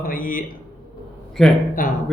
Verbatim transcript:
Okay. Ah.